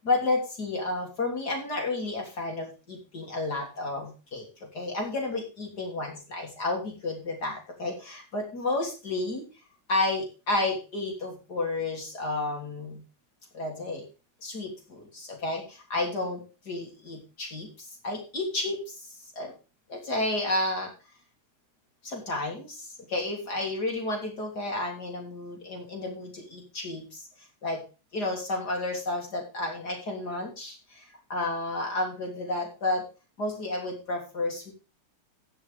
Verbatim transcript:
But let's see. Uh, for me, I'm not really a fan of eating a lot of cake. Okay, I'm gonna be eating one slice. I'll be good with that. Okay, but mostly, I I ate, of course. Um, let's say sweet foods. Okay, I don't really eat chips. I eat chips. Uh, let's say uh sometimes. Okay, if I really wanted to, okay, I'm in a mood, in, in the mood to eat chips, like, you know, some other stuffs that I, I can munch. uh I'm good with that, but mostly I would prefer sweet.